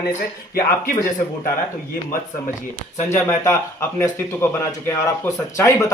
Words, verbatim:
से कि आपकी वजह से वोट आ रहा है, तो ये मत समझिए। संजय मेहता अपने अस्तित्व को बना चुके हैं और आपको सच्चाई बता